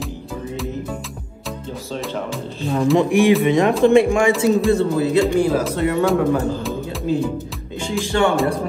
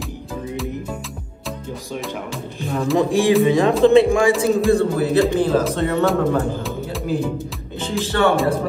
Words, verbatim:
You're so childish. Nah, not even. You have to make my thing visible, you get me? Like, so you remember, man. You get me? Make sure you shout me. That's